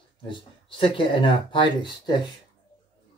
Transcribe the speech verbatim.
is stick it in a Pyrex dish